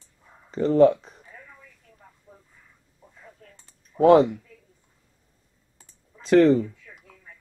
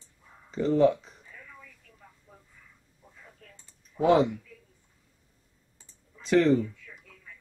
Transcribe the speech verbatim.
Good luck. One, two.